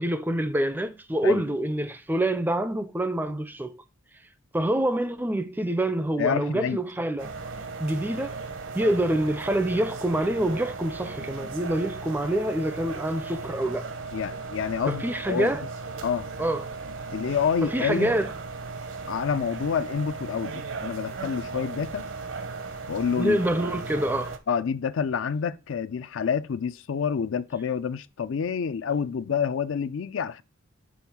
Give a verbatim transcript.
اديله كل البيانات واقول ايوه له ان فلان ده عنده وفلان ما عندوش سكر. فهو منهم يبتدي بقى ان هو هيعرف لو جات له يميز. حاله جديده يقدر ان الحاله دي يحكم عليها، وبيحكم صح كمان، يقدر يحكم عليها اذا كان عنده سكر او لا. يعني يعني قصدي ففي هو حاجات اه اه الاي اي ففي قادر حاجات على موضوع الانبوت والاوتبوت. انا بدخل له شويه داتا واقول له ال- نقدر نقول كده. اه اه دي الداتا اللي عندك، دي الحالات ودي الصور وده الطبيعي وده مش الطبيعي. الاوتبوت بقى هو ده اللي بيجي على